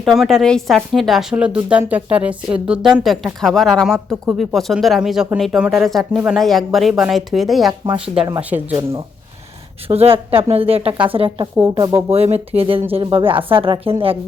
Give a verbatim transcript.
টমেটোর এই চাটনিটা আসলে দুর্দান্ত একটা দুর্দান্ত একটা খাবার, আর আমার তো খুবই পছন্দের। আমি যখন এই টমেটোর চাটনি বানাই একবারেই বানাই থুয়ে দেয় এক মাস দেড় মাসের জন্য। সোজা একটা আপনি যদি একটা কাঁচের একটা কৌটা বা বয়েমে থুয়ে দেন যেভাবে আচার রাখেন এক